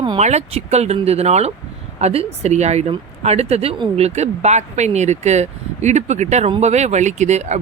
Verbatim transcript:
மலச்சிக்கல் இருந்ததுனாலும் அது சரியாயிடும். அடுத்தது உங்களுக்கு பேக் பெயின் இருக்குது, இடுப்புக்கிட்ட ரொம்பவே வலிக்குது